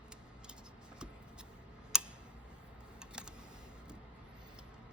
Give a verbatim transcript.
(no speech)